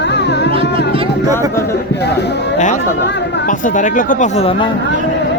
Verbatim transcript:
হ্যাঁ পাঁচ হাজার এক লক্ষ পাঁচ হাজার না